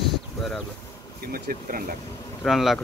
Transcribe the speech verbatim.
બરાબર. કિંમત છે ત્રણ લાખ ત્રણ લાખ